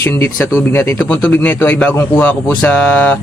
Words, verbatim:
dito sa tubig natin. Ito pong tubig na ito ay bagong kuha ko po sa